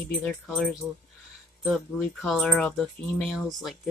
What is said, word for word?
Maybe their colors, the blue color of the females, like this.